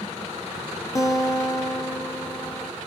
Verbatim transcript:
(no speech)